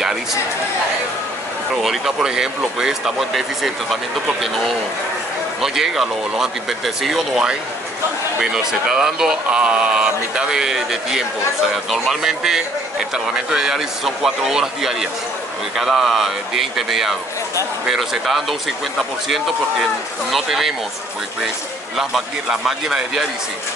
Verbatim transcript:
Carísimo. Pero ahorita, por ejemplo, pues estamos en déficit de tratamiento porque no, no llega, los, los antihipertensivos no hay. Bueno, se está dando a mitad de, de tiempo. O sea, normalmente el tratamiento de diálisis son cuatro horas diarias, cada día intermediado. Pero se está dando un cincuenta por ciento porque no tenemos pues, pues, las, máquinas, las máquinas de diálisis.